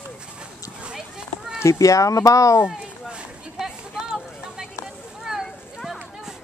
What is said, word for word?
Keep your eye on the ball.